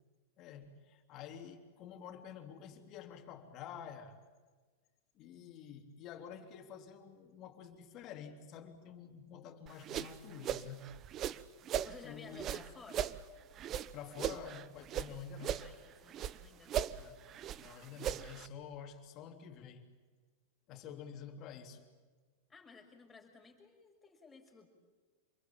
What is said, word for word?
É. Aí, como eu moro em Pernambuco, a gente viaja mais pra praia. E, e agora a gente queria fazer um- uma coisa diferente, sabe? Ter um, um contato mais com a natureza. Você já viajou pra fora? Pra fora, não pode ter não, ainda não. Ainda não. Não, ainda não. É só, acho que só ano que vem. Tá se organizando pra isso. Ah, mas aqui no Brasil também tem, tem excelentes lu-